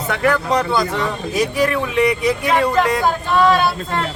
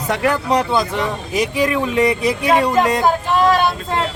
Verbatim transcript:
सगळ्यात महत्वाचं एकेरी उल्लेख एकेरी उल्लेख